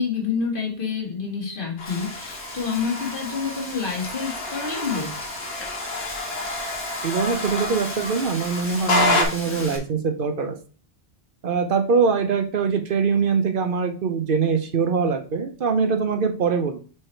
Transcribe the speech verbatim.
বিভিন্ন টাইপের জিনিস রাখি, তো আমাকে তার জন্য কোনো লাইসেন্স করা লাগবে? এই ধরনের ছোটোখাটো ব্যবসার জন্য আমার মনে হয় না যে তোমাদের লাইসেন্সের দরকার আছে। তারপরেও এটা একটা ওই যে ট্রেড ইউনিয়ন থেকে আমার একটু জেনে শিওর হওয়া লাগবে, তো আমি এটা তোমাকে পরে বলবো।